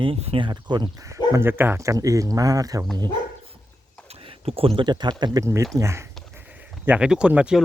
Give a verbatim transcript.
นี่เนี่ยทุกคนบรรยากาศกันเองมากแถวนี้ทุกคนก็จะทักกันเป็นมิตรไงอยากให้ทุกคนมาเที่ยว